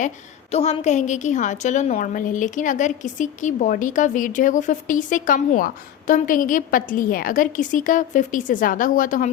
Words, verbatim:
तो हम कहेंगे कि हाँ चलो नॉर्मल है। लेकिन अगर किसी की बॉडी का वेट जो है वो फिफ्टी से कम हुआ तो हम कहेंगे पतली है। अगर किसी का फिफ्टी से ज़्यादा हुआ तो हम